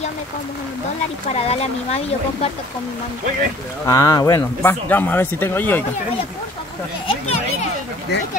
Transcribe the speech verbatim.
Yo me como un dólar y para darle a mi mami, yo comparto con mi mami. Ah, bueno, va, vamos a ver si tengo yo. Es que, mire,